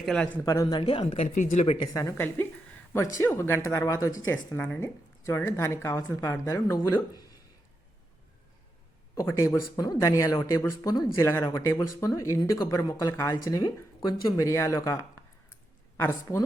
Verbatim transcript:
వెళ్ళాల్సిన పని ఉందండి, అందుకని ఫ్రిడ్జ్లో పెట్టేస్తాను కలిపి. వచ్చి ఒక గంట తర్వాత వచ్చి చేస్తున్నానండి. చూడండి, దానికి కావాల్సిన పదార్థాలు: నువ్వులు ఒక టేబుల్ స్పూను, ధనియాలు ఒక టేబుల్ స్పూను, జీలకర్ర ఒక టేబుల్ స్పూను, ఎండు కొబ్బరి ముక్కలు కాల్చినవి, కొంచెం మిరియాలు ఒక అర స్పూను,